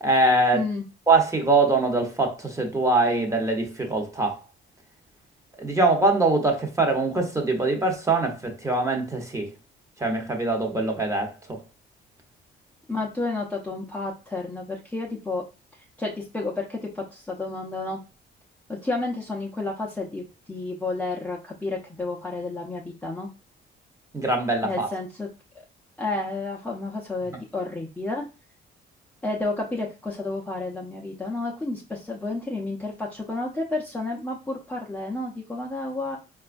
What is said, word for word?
eh, Mm. quasi godono del fatto se tu hai delle difficoltà. Diciamo, quando ho avuto a che fare con questo tipo di persone, effettivamente sì, cioè mi è capitato quello che hai detto. Ma tu hai notato un pattern? Perché io tipo, cioè ti spiego perché ti ho fatto questa domanda, no? Ultimamente sono in quella fase di, di voler capire che devo fare della mia vita, no? Gran bella Nel fase. senso che è una fase di- orribile e devo capire che cosa devo fare della mia vita, no? E quindi spesso e volentieri mi interfaccio con altre persone, ma pur parlè, no? Dico, ma dai, guarda.